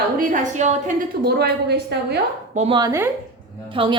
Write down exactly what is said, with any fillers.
우리 다시요. 텐드 투 뭐로 알고 계시다고요? 뭐뭐하는? 경향.